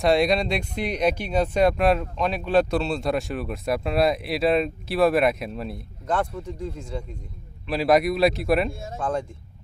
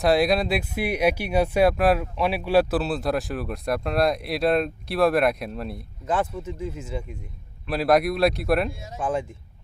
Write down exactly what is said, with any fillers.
আচ্ছা, এখানে দেখছি একই গাছে আপনার অনেকগুলা তরমুজ ধরা শুরু করছে। আপনারা এটার কিভাবে রাখেন? মানে গাছ প্রতি দুই পিস রাখি, যে মানে বাকিগুলা কি করেন? ফালাই দিই।